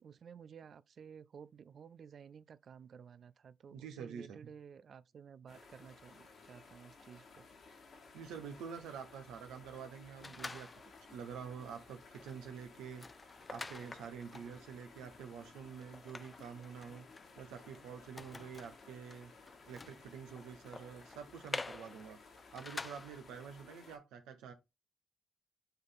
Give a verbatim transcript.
उसमें मुझे आपसे होप होम डिज़ाइनिंग का काम करवाना था, तो जी उससे सर, जी सर। रिलेटेड आपसे मैं बात करना चाह चाहता हूँ इस चीज़ पे। जी सर, बिल्कुल ना सर, आपका सारा काम करवा देंगे हम, जो भी आप लग रहा हो, आपका किचन से लेके आपके सारे इंटीरियर से लेके आपके वॉशरूम में जो भी काम होना हो, बस आपकी फॉल सीलिंग हो गई, आपके इलेक्ट्रिक फिटिंग्स हो गई सर, सब कुछ मैं करवा दूँगा। आप मुझे थोड़ा अपनी रिक्वायरमेंट्स बताइए कि आप क्या-क्या चाह